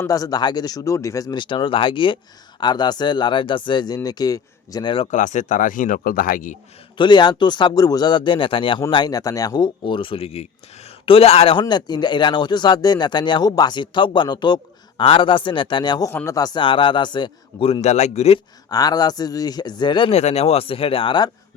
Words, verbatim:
দাসে দেখা গিয়ে শুধু ডিফেন্স মিনিস্টারও দেখা গিয়ে আর দাসে লারাই দাসে যে নাকি জেনারেল অকল আছে তারার হিন অকল দেখা গিয়ে তৈলে ইয়ান তো সাব করে বোঝা যাচ্ছে নেতানিয়াহু নাই নেতানিয়াহু ওর চলি গিয়ে তৈলে আর এখন ইরান হইতে সাথে নেতানিয়াহু বাসি থাক বা নতক আর আছে নেতানিয়াহু খন্নত আছে আর আছে গুরিন্দা লাইক গুরির আর আছে যদি জেরে নেতানিয়াহু আছে হেডে আর